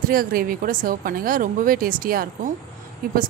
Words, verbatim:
கத்திரிக்காய் கிரேவி கூட சர்வ் பண்ணுங்கள். ரொம்பவே டேஸ்டியாக இருக்கும். இப்போ